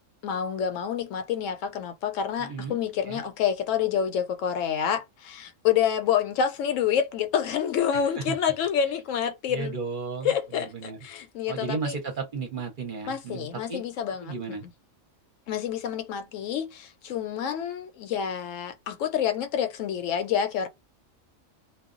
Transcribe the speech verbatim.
Mau nggak mau nikmatin ya, Kak, kenapa? Karena aku Mhm, mikirnya, oke. "Oke, kita udah jauh-jauh ke Korea, udah boncos nih duit," gitu kan, nggak mungkin aku nggak Iya nikmatin. dong, bener bener. Oh, Gitu, jadi masih tapi tetap dinikmatin ya? Mhm, masih tapi masih bisa tapi banget, gimana? mhm. Masih bisa menikmati, cuman ya aku teriaknya teriak sendiri aja, kayak